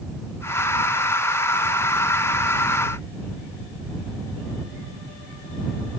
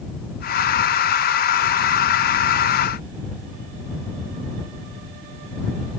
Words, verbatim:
(no speech)